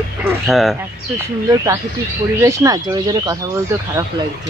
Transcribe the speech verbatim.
হ্যাঁ, এত সুন্দর প্রাকৃতিক পরিবেশ না, জোরে জোরে কথা বলতেও খারাপ লাগছে।